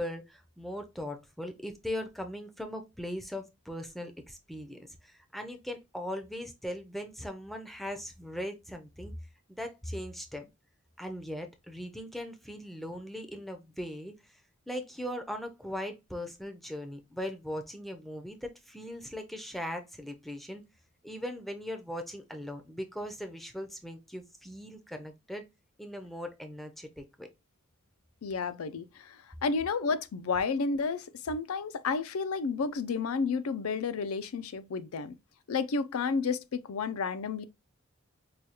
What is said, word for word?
more thoughtful if they are coming from a place of personal experience. And you can always tell when someone has read something that changed them. And yet, reading can feel lonely in a way, like you're on a quiet personal journey, while watching a movie that feels like a shared celebration, even when you're watching alone, because the visuals make you feel connected in a more energetic way. Yeah, buddy. And you know what's wild in this? Sometimes I feel like books demand you to build a relationship with them. Like you can't just pick one randomly